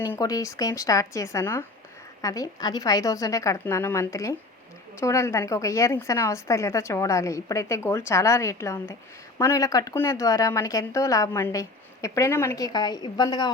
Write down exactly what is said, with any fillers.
ఇంకోటి scheme start చేశాను, అది అది ఫైవ్ థౌజండే కడుతున్నాను మంత్లీ. చూడాలి దానికి ఒక ఇయర్ రింగ్స్ అయినా వస్తాయి లేదా చూడాలి. ఇప్పుడైతే గోల్డ్ చాలా రేట్లో ఉంది. మనం ఇలా కట్టుకునే ద్వారా మనకి ఎంతో లాభం అండి. ఎప్పుడైనా మనకి ఇబ్బందిగా